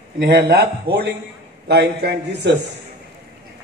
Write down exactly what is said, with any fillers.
in her lap holding the infant Jesus.